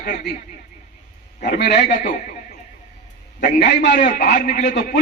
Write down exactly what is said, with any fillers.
कर दी। घर में रहेगा तो दंगाई मारे और बाहर निकले तो